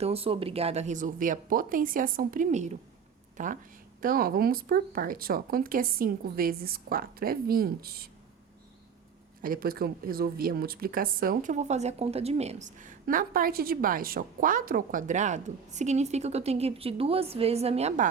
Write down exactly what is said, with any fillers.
Então, eu sou obrigada a resolver a potenciação primeiro, tá? Então, ó, vamos por parte, ó. Quanto que é cinco vezes quatro? É vinte. Aí, depois que eu resolvi a multiplicação, que eu vou fazer a conta de menos. Na parte de baixo, ó, quatro ao quadrado significa que eu tenho que repetir duas vezes a minha base.